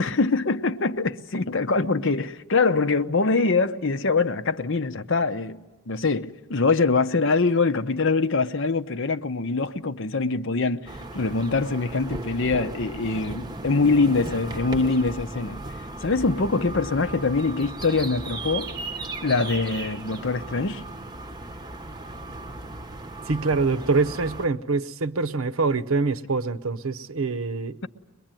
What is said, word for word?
Sí, tal cual, porque, claro, porque vos veías y decías, bueno, acá termina, ya está. Eh, no sé, Roger va a hacer algo, el Capitán América va a hacer algo, pero era como ilógico pensar en que podían remontar semejante pelea. Eh, eh, es muy linda esa, es muy linda esa escena. ¿Sabes un poco qué personaje también y qué historia me atrapó? La de Doctor Strange. Sí, claro, Doctor Strange, por ejemplo, es el personaje favorito de mi esposa, entonces eh,